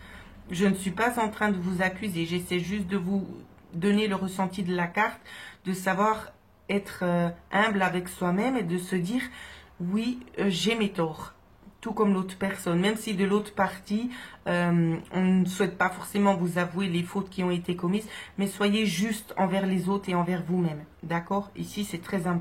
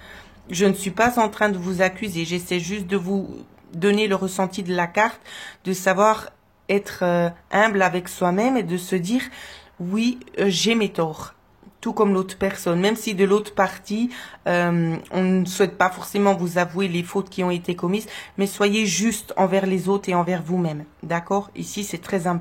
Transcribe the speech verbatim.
Je ne suis pas en train de vous accuser, j'essaie juste de vous donner le ressenti de la carte, de savoir être euh, humble avec soi-même et de se dire, oui, euh, j'ai mes torts, tout comme l'autre personne, même si de l'autre partie, euh, on ne souhaite pas forcément vous avouer les fautes qui ont été commises, mais soyez juste envers les autres et envers vous-même, d'accord? Ici, c'est très important.